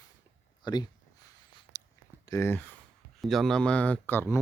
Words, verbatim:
ਹਰੀ ਤੇ ਜਾਨਾ ਮੈਂ ਘਰ ਨੂੰ।